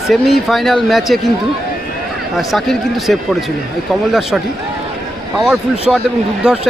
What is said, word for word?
semifinal ম্যাচে কিন্তু সাকির কিন্তু সেভ করেছিল এই কমলদার শটই, পাওয়ারফুল শট এবং দুর্ধর্ষ